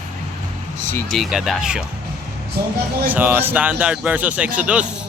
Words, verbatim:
C J Cadasio. So, Standard versus Exodus.